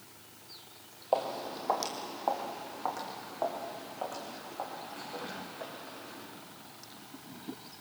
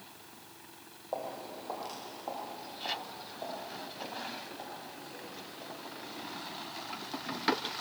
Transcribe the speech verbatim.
(no speech)